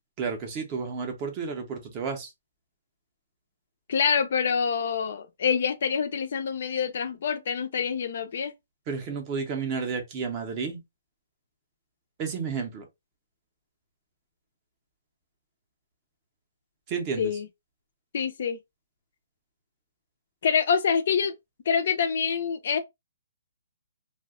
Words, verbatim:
Claro que sí, tú vas a un aeropuerto y del aeropuerto te vas. Claro, pero eh, ya estarías utilizando un medio de transporte, no estarías yendo a pie. Pero es que no podí caminar de aquí a Madrid. Ese es mi ejemplo. ¿Sí entiendes? Sí, sí, sí. Creo, o sea, es que yo creo que también es